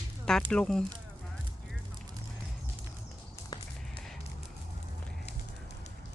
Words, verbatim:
ตัดลง